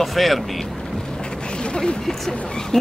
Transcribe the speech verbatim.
Fermi. Voi invece no.